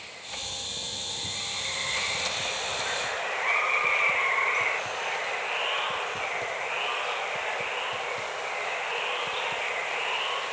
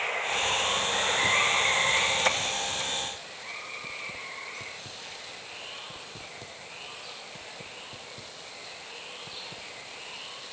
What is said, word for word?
(no speech)